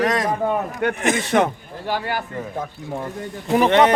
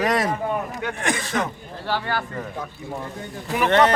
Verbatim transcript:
তেত্রিশশো। কোনো কথা